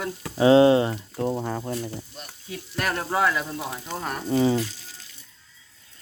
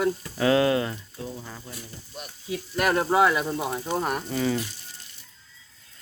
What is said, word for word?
เออโทรหาเพื่อนเลยครับคิดแล้วเรียบร้อยแล้วเพื่อนบอกให้โทรหาอืม